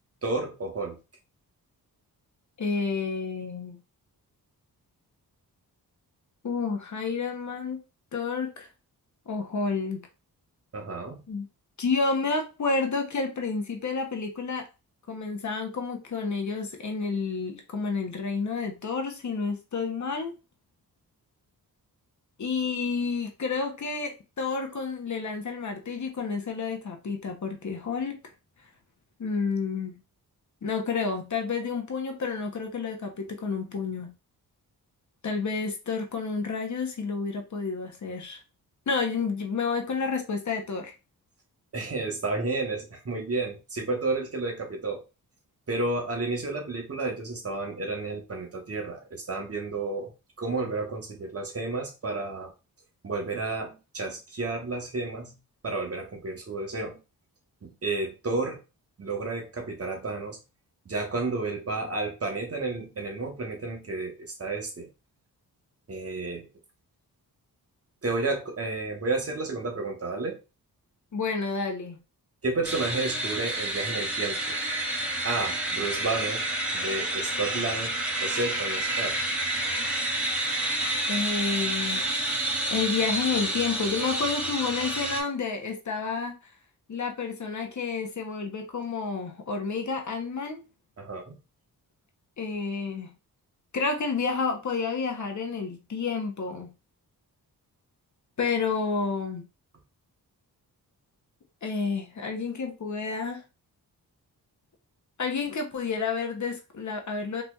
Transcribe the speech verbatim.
¿Thor o Hulk? Eh, uh, Iron Man, Thor o Hulk. Ajá. Yo me acuerdo que al principio de la película comenzaban como que con ellos en el, como en el reino de Thor, si no estoy mal. Y creo que Thor con- le lanza el martillo y con eso lo decapita, porque Hulk, mm, no creo, tal vez de un puño, pero no creo que lo decapite con un puño. Tal vez Thor con un rayo si lo hubiera podido hacer. No, y- y me voy con la respuesta de Thor. Está bien, está muy bien. Sí fue Thor el que lo decapitó. Pero al inicio de la película ellos estaban, eran en el planeta Tierra, estaban viendo cómo volver a conseguir las gemas para volver a chasquear las gemas para volver a cumplir su deseo. Eh, Thor logra decapitar a Thanos ya cuando él va al planeta, en el, en el nuevo planeta en el que está este. Eh, te voy a, eh, voy a hacer la segunda pregunta, ¿vale? Bueno, dale. ¿Qué personaje descubre el viaje en el tiempo? A. Bruce Banner. B. Scott Lang. O C. Tony Stark. Eh, el viaje en el tiempo. Yo me acuerdo que hubo una escena donde estaba la persona que se vuelve como hormiga, Ant-Man. Ajá. Eh, creo que él viaja, podía viajar en el tiempo, pero eh, alguien que pueda, alguien que pudiera haber des- la- haberlo